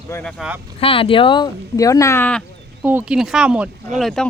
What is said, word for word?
ด้วยนะครับค่ะเดี๋ยวเดี๋ยวนาปูกินข้าวหมดก็เลยต้อง